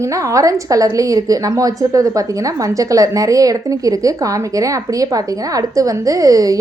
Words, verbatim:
Orange கலர்லேயும் இருக்குது. நம்ம வச்சுருக்கிறது பார்த்திங்கன்னா மஞ்சள் கலர். நிறைய இடத்துக்கு இருக்குது, காமிக்கிறேன். அப்படியே பார்த்திங்கன்னா அடுத்து வந்து